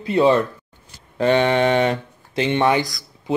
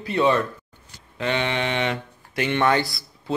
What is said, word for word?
pior. É, tem mais...